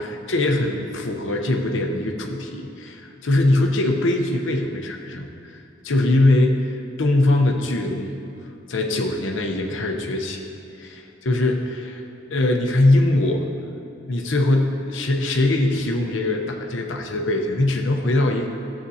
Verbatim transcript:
这也很符合这部电影的一个主题，就是你说这个悲剧为什么会产生，就是因为东方的巨龙在九十年代已经开始崛起，就是呃，你看英国，你最后谁谁给你提供这个大这个大戏的背景，你只能回到一个